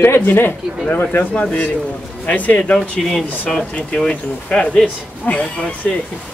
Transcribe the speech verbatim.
Pede, né? Leva até as madeiras. Aí você dá um tirinho de sol trinta e oito no cara desse, aí pode ser.